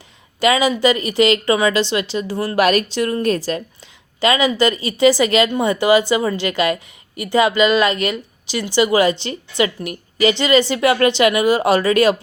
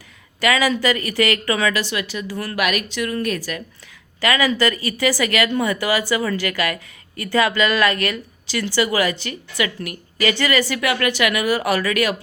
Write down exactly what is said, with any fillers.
त्यानंतर इथे एक टोमॅटो स्वच्छ धुवून बारीक चिरून घ्यायचा आहे। त्यानंतर इथे सगळ्यात महत्त्वाचं म्हणजे काय, इथे आपल्याला लागेल चिंच गुळाची चटणी। याची रेसिपी आपल्या चॅनलवर ऑलरेडी